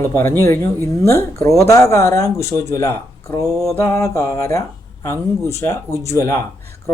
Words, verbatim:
നമ്മൾ പറഞ്ഞു കഴിഞ്ഞു. ഇന്ന് ക്രോധാകാര അങ്കുശോജ്വല, ക്രോധാകാര അങ്കുശ ഉജ്വല,